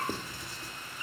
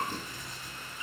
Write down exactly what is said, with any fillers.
(no speech)